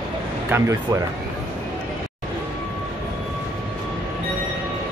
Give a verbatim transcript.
Cambio y fuera.